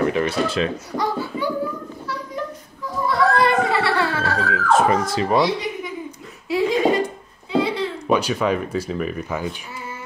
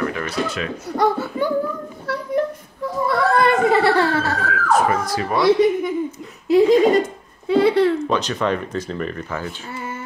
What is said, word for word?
There isn't she? Oh, one hundred twenty-one. What's your favourite Disney movie, Paige?